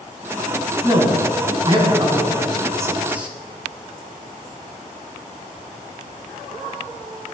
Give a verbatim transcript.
No, never otherwise.